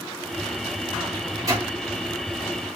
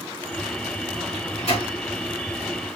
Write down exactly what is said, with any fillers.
(no speech)